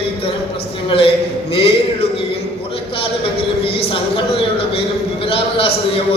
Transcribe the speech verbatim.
ഇത്തരം പ്രശ്നങ്ങളെ നേരിടുകയും കുറെക്കാലമെങ്കിലും ഈ സംഘടനയുടെ പേരും വിവരാവകാശ നിയമവും